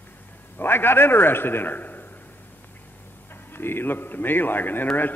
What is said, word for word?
Well, I got interested in her. She looked to me like an interesting